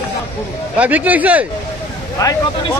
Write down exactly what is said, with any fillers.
ভাই বিক্রি হয়েছে ভাই কত